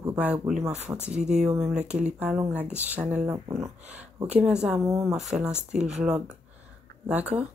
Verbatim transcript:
préparer pour lui m'a fait une vidéo même là qu'elle est pas longue là sur channel là pour nous. OK mes amours, m'a fait un style vlog. D'accord?